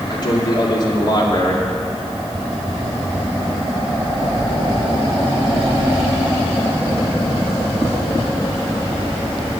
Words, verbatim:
I joined the others in the library.